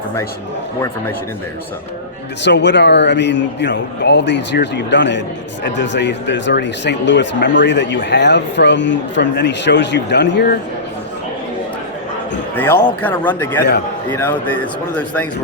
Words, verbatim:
information, more information in there. So, so what are, I mean, you know, all these years that you've done it, does a, is there any Saint Louis memory that you have from, from any shows you've done here? They all kind of run together. Yeah. You know, it's one of those things where